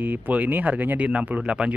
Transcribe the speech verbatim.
Di pool ini harganya di enam puluh delapan juta.